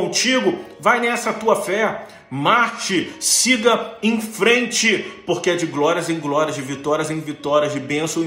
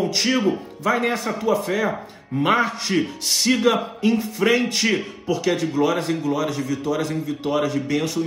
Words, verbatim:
contigo, vai nessa tua fé, marche, siga em frente, porque é de glórias em glórias, de vitórias em vitórias, de bênção